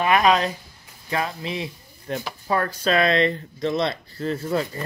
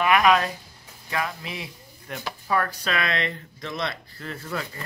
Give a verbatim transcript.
I got me the Parkside Deluxe. Look.